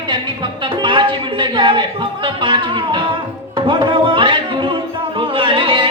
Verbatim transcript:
त्यांनी फक्त पाच मिनिटं घ्यावे, फक्त पाच मिनिटं. बरेच दूर लोक आलेले आहेत.